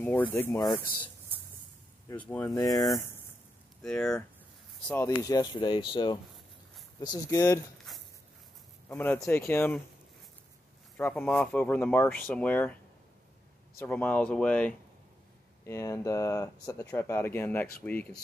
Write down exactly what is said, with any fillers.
More dig marks. There's one there, there. Saw these yesterday, so this is good. I'm gonna take him, drop him off over in the marsh somewhere, several miles away, and uh, set the trap out again next week and